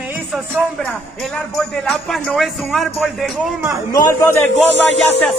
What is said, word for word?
Me hizo sombra, el árbol de la paz no es un árbol de goma. No árbol de goma, ya se